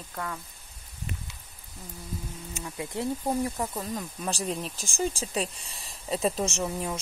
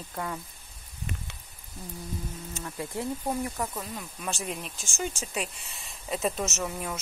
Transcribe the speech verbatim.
Опять я не помню, как он. Ну, можжевельник чешуйчатый. Это тоже у меня уже